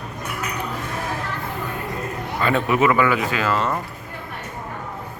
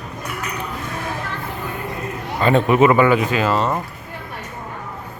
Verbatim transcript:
안에 골고루 발라주세요.